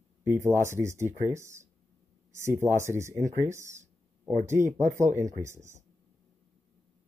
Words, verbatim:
B, velocities decrease, C, velocities increase, or D, blood flow increases.